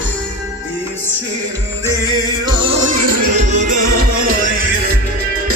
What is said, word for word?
Biz şimdi